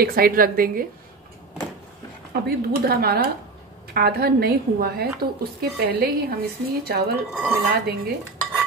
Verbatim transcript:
एक साइड रख देंगे। अभी दूध हमारा आधा नहीं हुआ है तो उसके पहले ही हम इसमें ये चावल मिला देंगे।